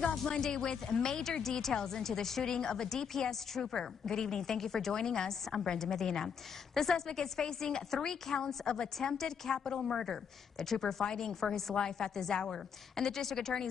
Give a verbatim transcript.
Off Monday with major details into the shooting of a D P S trooper. Good evening. Thank you for joining us. I'm Brenda Medina. The suspect is facing three counts of attempted capital murder. The trooper fighting for his life at this hour. And the district attorney